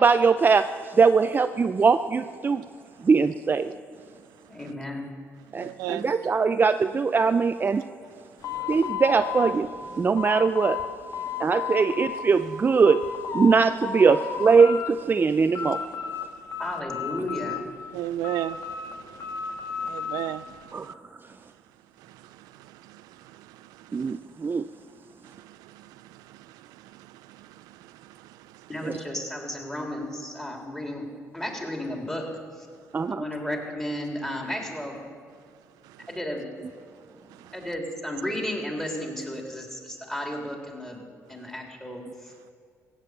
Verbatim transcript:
by your path that will help you, walk you through being saved. Amen. And, and that's all you got to do. I mean, and he's there for you no matter what. And I tell you, it feels good not to be a slave to sin anymore. Hallelujah. Amen. Amen. Mm-hmm. I was just, I was in Romans uh, reading, I'm actually reading a book. Uh-huh. I want to recommend, um, actually, well, I did a, I did some reading and listening to it because it's, it's the audiobook and the, and the actual